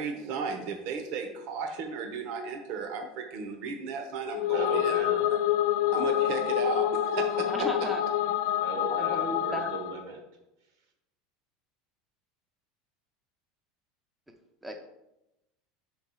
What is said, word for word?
read signs. If they say caution or do not enter, I'm freaking reading that sign. I'm going, yeah. I'm gonna check it out. There's no limit.